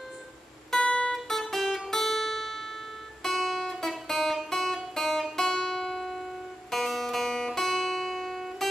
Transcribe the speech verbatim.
(no speech)